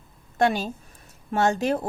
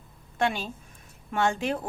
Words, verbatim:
तने मालदेव